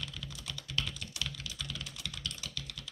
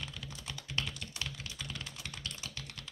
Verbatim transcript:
(no speech)